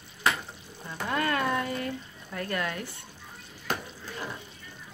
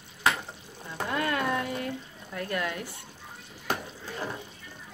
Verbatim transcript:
Bye-bye. Bye, guys.